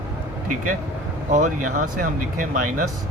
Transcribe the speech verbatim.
ठीक है, और यहाँ से हम लिखें माइनस